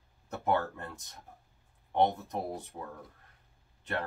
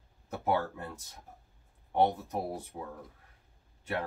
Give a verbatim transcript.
departments, all the tolls were